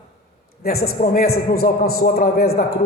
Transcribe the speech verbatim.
dessas promessas nos alcançou através da cruz.